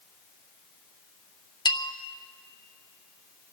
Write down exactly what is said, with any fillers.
(no speech)